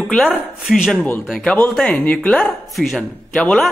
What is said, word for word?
Nuclear fusion बोलते हैं। क्या बोलते हैं? Nuclear fusion. क्या बोला?